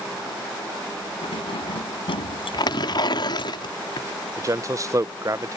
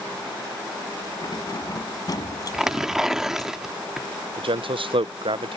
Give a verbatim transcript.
A gentle slope gravitates